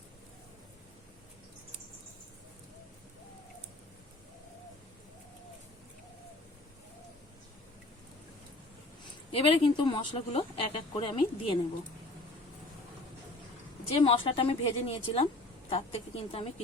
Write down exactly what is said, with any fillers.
এবারে কিন্তু মশলাগুলো এক এক করে আমি দিয়ে নেব। যে মশলাটা আমি ভেজে নিয়েছিলাম তার থেকে কিন্তু আমি